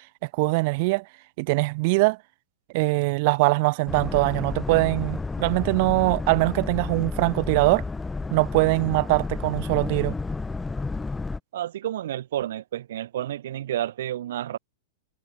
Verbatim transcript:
escudos de energía y tienes vida, eh, las balas no hacen tanto daño, no te pueden, realmente no, al menos que tengas un francotirador, no pueden matarte con un solo tiro. Así como en el Fortnite, pues que en el Fortnite tienen que darte una